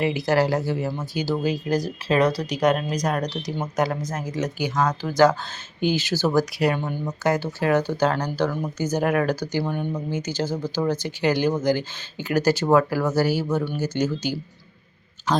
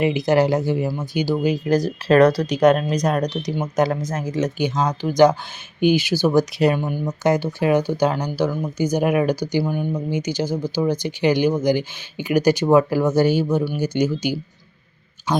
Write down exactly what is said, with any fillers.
Ready करायला घेऊया. मग ही दोघं इकडे खेळत होती कारण मी झाडत होती. मग त्याला मी सांगितलं की हां तू जा इशूसोबत खेळ म्हणून. मग काय तो खेळत होता. नंतर मग ती जरा रडत होती म्हणून मग मी तिच्यासोबत थोडेसे खेळले वगैरे. इकडे त्याची बॉटल वगैरेही भरून घेतली होती.